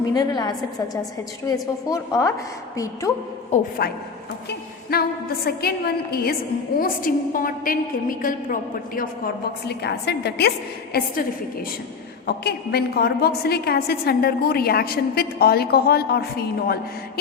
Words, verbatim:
mineral acids such as H two S O four or P two O five. Okay. Now the second one is most important chemical property of carboxylic acid, that is esterification. Okay, when carboxylic acids undergo reaction with alcohol or phenol,